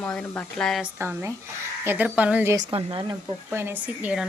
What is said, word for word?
మోదిన బట్టలు ఆరేస్తా ఉంది. ఇద్దరు పనులు చేసుకుంటున్నారు. నేను పప్పు అనేసి తీయడం